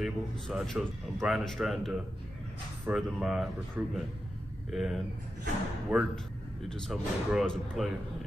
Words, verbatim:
So I chose Bryant and Stratton to further my recruitment, and worked. It just helped me grow as a player.